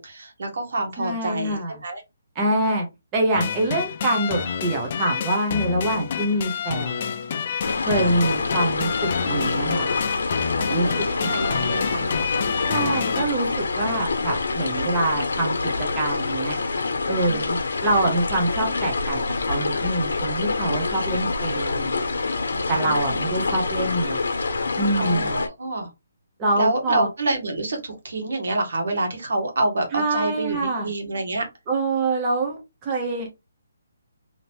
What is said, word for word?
แล้วก็ความพใชอ่ใจค่ะ ใช่ไหม? อา แต่อย่างไอ้เรื่องการโดดเดี่ยว ถามว่าในระหว่างที่มีแฟน เคยมีความรู้สึกนี้ไหมคะ? รู้สึก ใช่ ก็รู้สึกว่าแบบเหมือนเวลาทำกิจกรรม อย่างเงี้ย เออ เราอะมีความชอบแตกต่างจากเขานิดหนึ่ง ตรงที่เขาอะชอบเล่นเกม แต่เราอะไม่ได้ชอบเล่นไง อือ๋อ ม แล้วแล้วพอ เราก็เลยเหมือนรู้สึกถูกทิ้ง อย่างเงี้ยเหรอคะ? เวลาที่เขาเอาแบบใชเอ่าใจไปอยู่คใ่นะ เกม อะไรเงี้ย เออ แล้วเคย